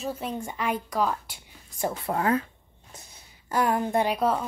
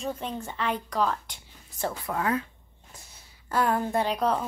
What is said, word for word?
things I got so far um, that I got